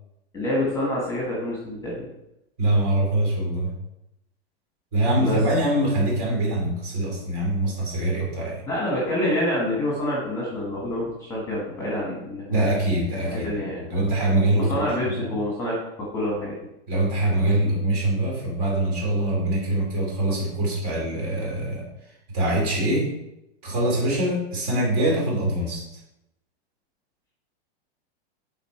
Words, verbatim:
اللي هي بتصنع السجاير في تونس دي تقريبا. لا ما اعرفهاش والله. لا يا عم خلي بس يا عم، خليك يا عم بعيد عن القصه دي اصلا، يا عم مصنع سجاير ايه وبتاع ايه. لا انا بتكلم يعني عن في مصانع انترناشونال موجوده ممكن تشتغل فيها بعيد عن ده اكيد ده الحته اكيد. دي يعني. لو انت حابب مجال مصانع الاوتوميشن، بيبسي ومصانع كوكاكولا والحاجات دي. لو انت حابب مجال الاوتوميشن بقى، فبعد ما ان شاء الله ربنا يكرمك كده وتخلص الكورس بتاع ال بتاع اتش ايه، تخلص يا باشا السنه الجايه تاخد ادفانسد.